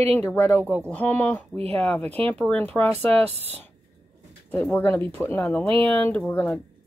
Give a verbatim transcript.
To Red Oak, Oklahoma. We have a camper in process that we're going to be putting on the land. We're going to